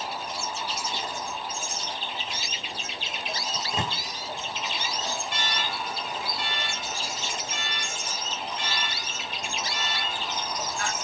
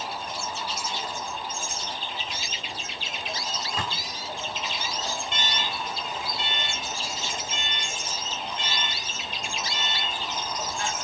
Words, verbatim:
(no speech)